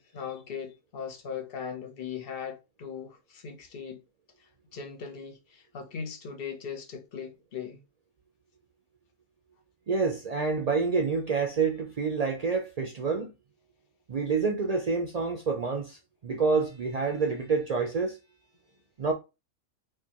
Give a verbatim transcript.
uh, get uh, stuck and we had to fix it gently. Uh, kids today just click play. Yes, and buying a new cassette feel like a festival. We listened to the same songs for months because we had the limited choices. Now